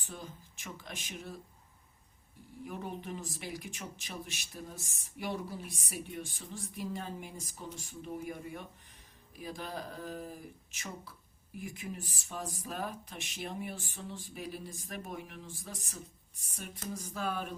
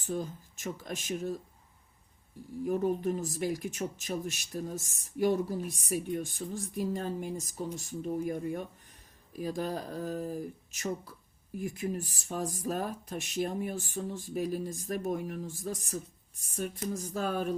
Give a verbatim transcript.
çok aşırı yoruldunuz, belki çok çalıştınız, yorgun hissediyorsunuz, dinlenmeniz konusunda uyarıyor. Ya da e, çok yükünüz fazla, taşıyamıyorsunuz, belinizde, boynunuzda, sırt, sırtınızda ağrılar.